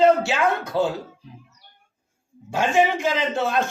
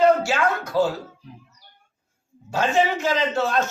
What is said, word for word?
ज्ञान खोल भजन करे तो